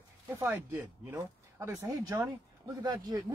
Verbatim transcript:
If I did, you know, I'd say, hey, Johnny, look at that.